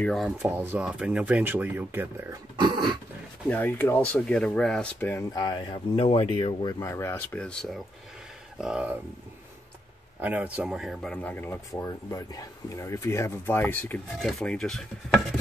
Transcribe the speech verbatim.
your arm falls off, and eventually you'll get there. Now you can also get a rasp, and I have no idea where my rasp is, so um, I know it's somewhere here, but I'm not going to look for it. But you know, if you have a vise, you can definitely just